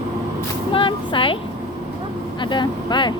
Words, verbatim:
นอนใส่อ่ะเดินไป